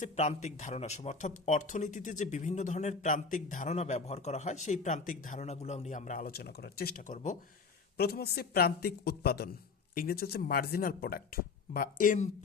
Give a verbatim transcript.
যে প্রান্তিক ধারণা সহ, অর্থাৎ অর্থনীতিতে যে বিভিন্ন ধরনের প্রান্তিক ধারণা ব্যবহার করা হয় সেই প্রান্তিক ধারণাগুলো নিয়ে আমরা আলোচনা করার চেষ্টা করব। প্রথম হচ্ছে প্রান্তিক উৎপাদন, ইংরেজি হচ্ছে মার্জিনাল প্রোডাক্ট বা এম